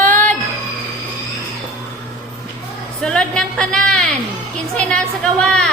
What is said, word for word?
Sulod ng tanan, kinsay na sa gawa.